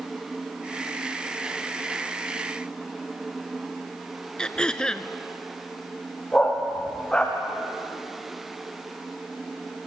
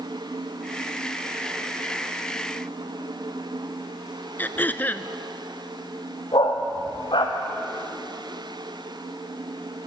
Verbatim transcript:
(no speech)